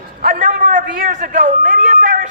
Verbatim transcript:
A number of years ago, Lydia Beresford